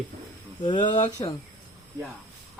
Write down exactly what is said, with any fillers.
Action. Yeah.